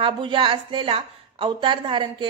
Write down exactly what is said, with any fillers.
हा भुजा असलेला अवतार धारण केला